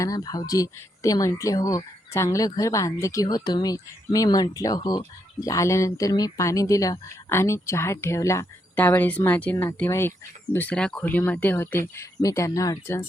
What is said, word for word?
ना भाऊजी ते म्हटले हो चांगलं घर बांधलं की हो तुम्ही. मी म्हटलं हो. आल्यानंतर मी पाणी दिलं आणि चहा ठेवला. त्यावेळेस माझे नातेवाईक दुसऱ्या खोलीमध्ये होते. मी त्यांना अडचण